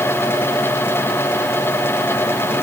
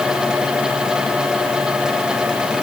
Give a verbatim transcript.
(no speech)